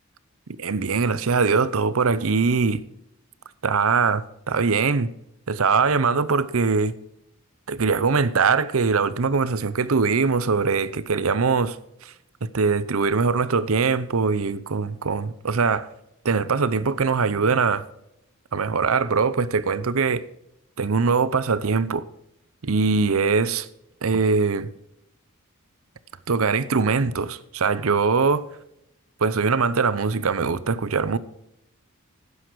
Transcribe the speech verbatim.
Bien, bien, gracias a Dios, todo por aquí está, está bien. Te estaba llamando porque te quería comentar que la última conversación que tuvimos sobre que queríamos este, distribuir mejor nuestro tiempo y con, con, o sea, tener pasatiempos que nos ayuden a, a mejorar, bro, pues te cuento que tengo un nuevo pasatiempo y es eh, tocar instrumentos. O sea, yo pues soy un amante de la música, me gusta escuchar música.